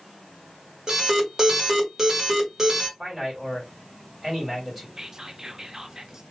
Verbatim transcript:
finite or any magnitude.